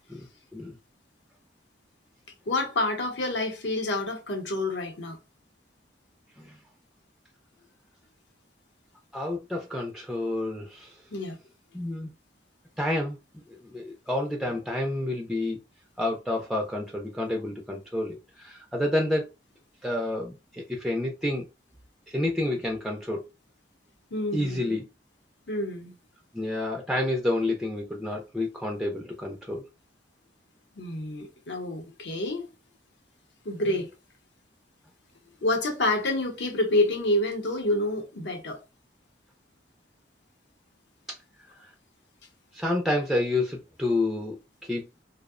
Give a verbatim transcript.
What part of your life feels out of control right now? Out of control. Yeah. Time, all the time, time will be out of our control. We can't able to control it. Other than that, uh, if anything, anything we can control Hmm. easily. Hmm. Yeah, time is the only thing we could not, we can't able to control. Hmm. Okay. Great. What's a pattern you keep repeating even though you know better? Sometimes I used to keep